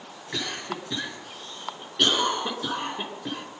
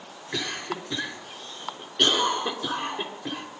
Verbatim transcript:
(no speech)